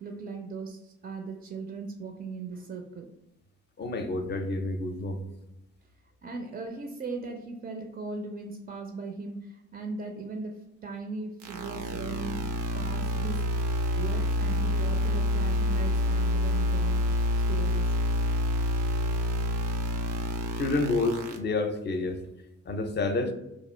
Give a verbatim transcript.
Look like those are the children's walking in the circle. Oh my god, that gave me goosebumps. And uh, he said that he felt cold winds pass by him, and that even the f- tiny figures running past his left, and he watched the flashing lights and went down stairs. Children goals, they are scariest. And the saddest,